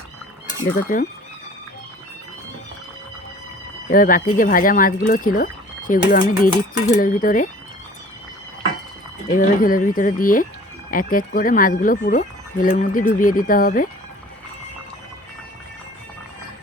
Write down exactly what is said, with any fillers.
দেখেছো? এবার বাকি যে ভাজা মাছগুলো ছিল সেগুলো আমি দিয়ে দিচ্ছি ঝোলের ভিতরে। এইভাবে ঝোলের ভিতরে দিয়ে এক এক করে মাছগুলো পুরো ঝোলের মধ্যে ডুবিয়ে দিতে হবে।